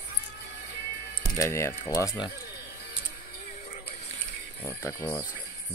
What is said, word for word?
Да нет, классно. Вот такой вот